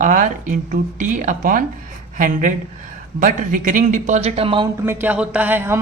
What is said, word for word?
Are into T upon hundred. But recurring deposit amount में क्या होता है, हम